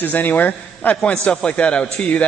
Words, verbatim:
anywhere. I point stuff like that out to you.